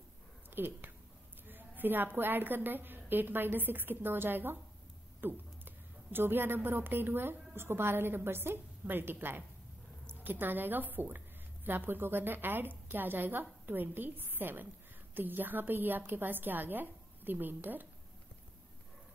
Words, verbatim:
Eight. फिर आपको add करना है, एट माइनस सिक्स कितना हो जाएगा, टू। जो भी यहाँ नंबर ऑब्टेन हुआ है उसको बाहर वाले नंबर से मल्टीप्लाई, कितना आ जाएगा, फोर। फिर आपको इनको करना है ऐड, क्या आ जाएगा, ट्वेंटी सेवन। तो यहाँ पे ये आपके पास क्या आ गया है, रिमाइंडर